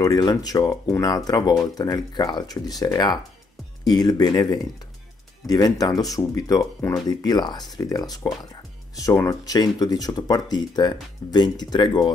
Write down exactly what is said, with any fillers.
lo rilanciò un'altra volta nel calcio di Serie A, il Benevento, diventando subito uno dei pilastri della squadra. Sono centodiciotto partite, ventitré gol